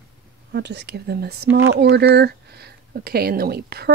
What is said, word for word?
I'll just give them a small order. Okay, and then we